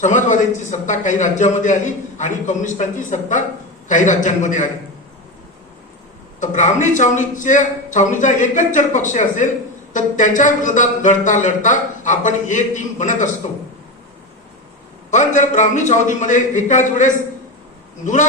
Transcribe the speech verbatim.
समाजवाद्यांची सत्ता काही राज्यामध्ये आली आणि कम्युनिस्टांची सत्ता काही राज्यांमध्ये आली. तर ब्राह्मणी छावणीचे छावणीचा एकच जर पक्ष असेल तर त्याच्या विरोधात लढता लढता आपण एक टीम बनत असतो. पण जर ब्राह्मणी छावणीमध्ये एकाच वेळेस नुरा